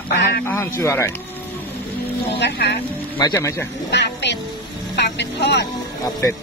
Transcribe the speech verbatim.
อาหารอาหารชื่ออะไรหมูกระทะไม่ใช่ไม่ใช่ปลาเป็ดปลาเป็ดทอดปลาเป็ด